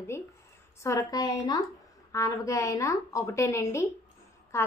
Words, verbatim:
ఇది సొరకాయ అయినా ఆనపకాయ అయినా ఒకటేనండి.